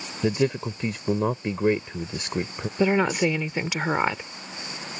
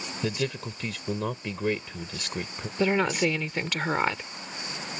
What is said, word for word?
The difficulties will not be great to a discreet person. Better not say anything to her either.